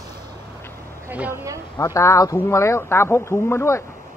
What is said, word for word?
เอาตาเอาถุงมาแล้วตาพกถุงมาด้วย